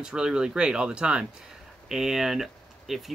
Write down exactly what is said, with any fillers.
It's really, really great all the time. And if you